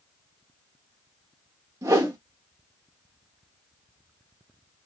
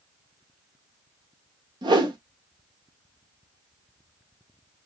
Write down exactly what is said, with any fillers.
(no speech)